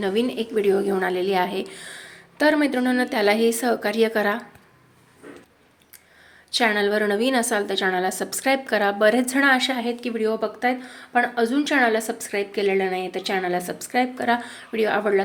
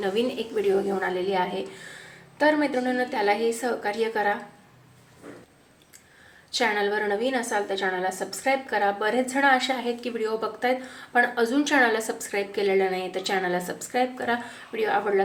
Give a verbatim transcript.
नवीन एक व्हिडिओ घेऊन आलेली आहे। तर मित्रांनो त्यालाही सहकार्य करा। चॅनलवर नवीन असाल तर चॅनलला सबस्क्राइब करा। बरेच जण असे आहेत की व्हिडिओ बघतायत पण अजून चॅनलला सबस्क्राइब केलेलं नाही, तर चॅनलला सबस्क्राइब करा। व्हिडिओ आवडला